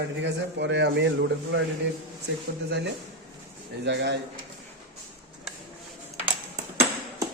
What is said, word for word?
ঠিক আছে, পরে আমি লোডের পোলারিটি চেক করতে চাইলে এই জায়গায়